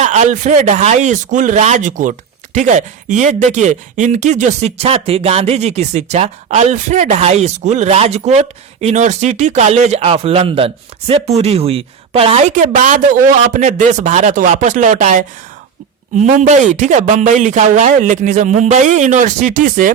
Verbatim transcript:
Alfred high school Rajkot, ठीक है। ये देखिए इनकी जो शिक्षा थी, गांधी जी की शिक्षा Alfred high school Rajkot university college of London से पूरी हुई। पढ़ाई के बाद वो अपने देश भारत वापस लौट आए। मुंबई, ठीक है, बंबई लिखा हुआ है लेकिन इसे मुंबई यूनिवर्सिटी से